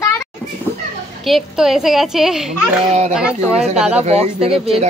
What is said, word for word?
cake তো এসে গেছে, তোমার দাদা বক্স থেকে বের